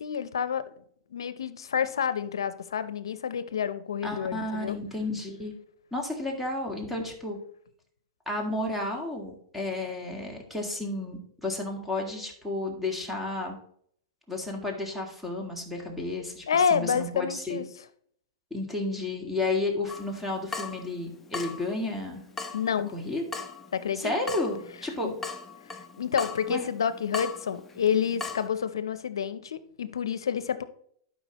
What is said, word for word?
Sim, ele tava meio que disfarçado, entre aspas, sabe? Ninguém sabia que ele era um corredor, Ah, entendeu? entendi. Nossa, que legal. Então, tipo, a moral é que assim, você não pode, tipo, deixar. Você não pode deixar a fama subir a cabeça, tipo assim, É, você não pode basicamente ser. isso. Entendi. E aí, o- no final do filme, ele, ele ganha a Não, corrida? você acredita? Sério? Tipo, Então, porque ué, esse Doc Hudson, ele acabou sofrendo um acidente e por isso ele se